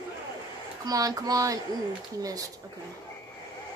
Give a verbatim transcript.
Come on, come on. Ooh, he missed. Okay.